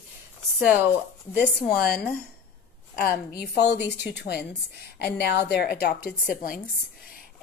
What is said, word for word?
So this one, um, you follow these two twins, and now they're adopted siblings.